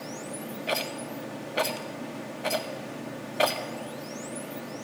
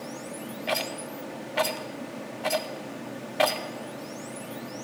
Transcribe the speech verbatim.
(no speech)